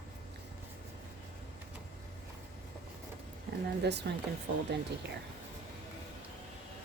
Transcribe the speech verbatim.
And then this one can fold into here.